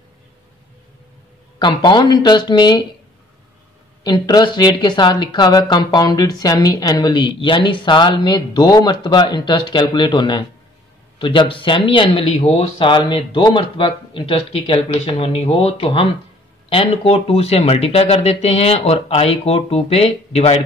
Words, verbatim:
Compound interest में interest rate के साथ लिखा हुआ है कंपाउंडेड सेमी एनुअली, यानी साल में दो मरतबा इंटरेस्ट कैलकुलेट होना है। तो जब सेमी एनुअली हो, साल में दो मरतबा इंटरेस्ट की कैलकुलेशन होनी हो, तो हम एन को टू से मल्टीप्लाई कर देते हैं और आई को टू पे डिवाइड